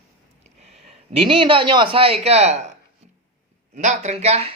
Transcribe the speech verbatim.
Dini ndak nyosai ke ndak terengkah